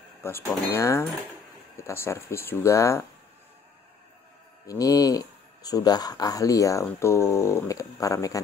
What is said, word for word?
baskomnya kita servis juga. Ini sudah ahli ya untuk para mekanik